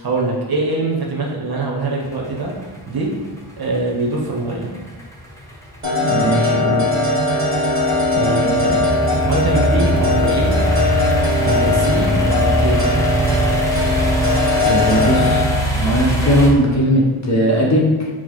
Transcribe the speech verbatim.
هقول لك ايه ايه المقدمات اللي انا هقولها لك في الوقت ده دي آه بيدور في الموبايل. كلمة أدك